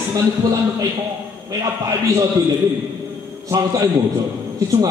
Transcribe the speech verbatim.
Manipulando kayo, may apaibi sa tila din. Sang tayo mo, ito.